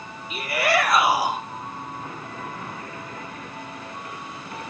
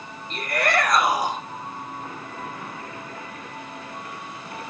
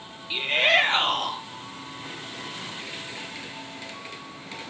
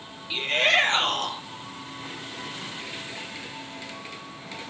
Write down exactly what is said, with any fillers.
Yeah!